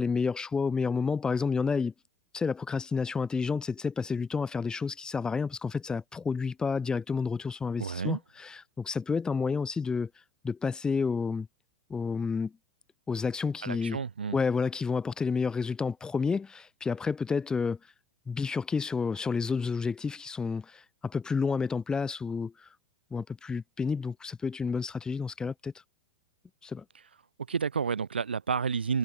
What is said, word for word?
les meilleurs choix au meilleur moment. Par exemple, il y en a, ils tu sais, la procrastination intelligente, c'est, tu sais, passer du temps à faire des choses qui servent à rien parce qu'en fait, ça produit pas directement de retour sur Ouais. investissement. Donc ça peut être un moyen aussi de de passer aux aux, mmh, aux actions À qui l'action? Mmh. ouais, voilà, qui vont apporter les meilleurs résultats en premier. Puis après peut-être, heu, bifurquer sur, sur les autres objectifs qui sont un peu plus longs à mettre en place ou ou un peu plus pénibles. Donc ça peut être une bonne stratégie dans ce cas-là peut-être? Je sais pas. OK, d'accord, ouais, donc la la paralysie